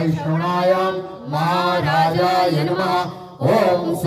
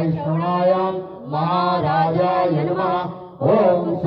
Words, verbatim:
श्रवणाय महाराजाय नमः। ओम